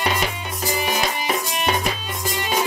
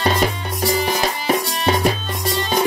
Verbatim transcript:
(no speech)